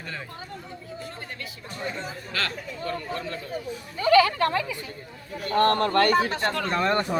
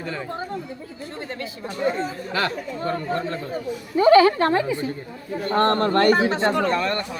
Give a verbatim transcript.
দিলে ভাই সুবিধা বেশি না গরম গরম লাগবে নো রে আমি গামাই দিছি আমার ভাই কি চাষ গামাই লাগছে